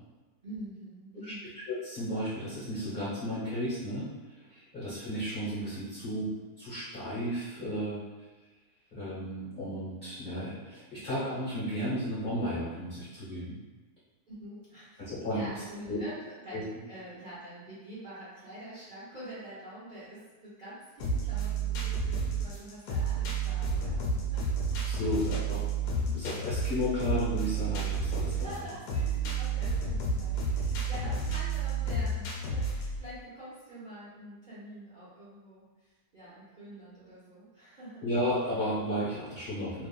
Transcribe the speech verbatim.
Ich ich schätze zum Beispiel, das ist nicht so ganz mein Case, ne? Äh, das finde ich schon so 'n bisschen zu zu steif, äh, ähm, und ja, ich trage auch manchmal gerne so 'ne Bomberjacke, muss ich zugeben. Also, vor allem Ja, also, ne, grad, äh, ja, dein begehbarer Kleiderschrank oder der Raum, der ist mit ganz vielen Klamotten gefüllt, weil du hast ja alles da, oder? Absolut, also, bis auf Eskimo-Kleidung würde ich sagen, habe ich fast alles dabei. Bis auf Eskimo-Kleidung. Ja, das kann ja noch werden. Vielleicht bekommst du ja mal 'n Termin au irgendwo, ja, in Grönland oder so. Ja, aber weil ich achte schon auf